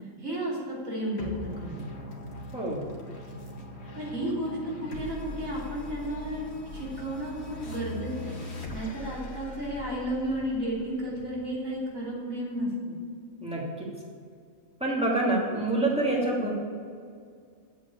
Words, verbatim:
हे असतं प्रेम व्यक्त करणं. हो. तर ही गोष्ट कुठे ना कुठे आपण त्यांना शिकवणं खूप गरजेचं आहे. नाहीतर आजकालचं हे आय लव्ह यू आणि डेटिंग कल्चर हे काही खरं प्रेम नसतं. नक्कीच. पण बघा ना, मुलं तर याच्या